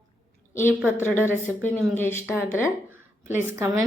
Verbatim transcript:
ಈ ಪತ್ರೊಡೆ ರೆಸಿಪಿ ನಿಮಗೆ ಇಷ್ಟ ಆದರೆ ಪ್ಲೀಸ್ ಕಮೆಂಟ್